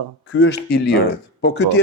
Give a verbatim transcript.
ky është i lirët. Po ky